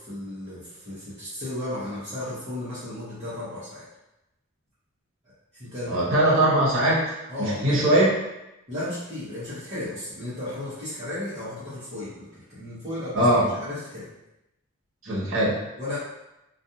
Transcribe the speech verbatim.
في في, في تستوي مع نفسها في الفرن مثلا لمده ثلاث اربع ساعات. انت اه ثلاث اربع ساعات مش كتير شويه؟ لا مش كتير، هي مش هتتحرق بس ان انت حاططها في كيس حراري او حاططها في الفويل، الفويل او اه مش حاجه تتحرق. مش هتتحرق ولا